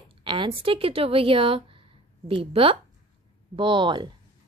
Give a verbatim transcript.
and stick it over here. B, b, ball.